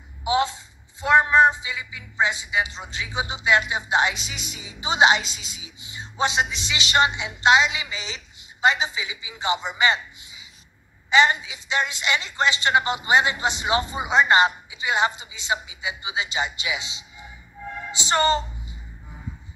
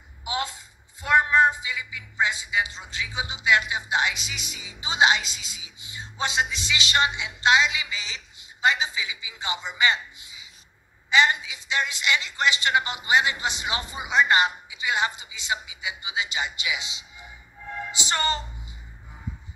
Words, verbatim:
of former Philippine President Rodrigo Duterte of the I C C to the I C C was a decision entirely made by the Philippine government. And if there is any question about whether it was lawful or not, it will have to be submitted to the judges. So,